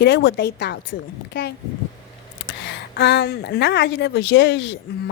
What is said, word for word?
Et that's what they thought too. Okay. Um, now I just never judge